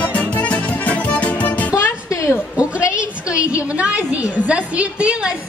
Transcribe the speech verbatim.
Партою української гімназії засвітилася